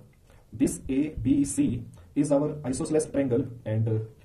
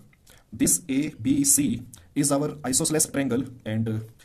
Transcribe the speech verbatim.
This A B C is our isosceles triangle, and uh,